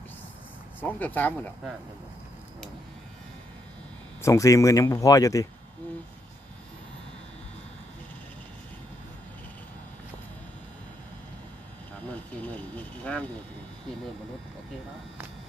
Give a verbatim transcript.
สองเกือบสามหมดแล้วส่งสี่หมื่นยังพออยู่ติสามหมื่นสี่หมื่นงามอยู่สี่หมื่นมนุษย์โอเคแล้ว